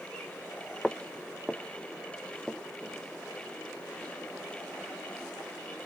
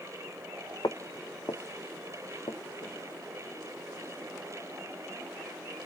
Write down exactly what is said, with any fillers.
(no speech)